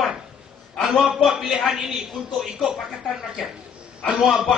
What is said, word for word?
Anwar buat pilihan ini untuk ikut Pakatan Rakyat. Anwar buat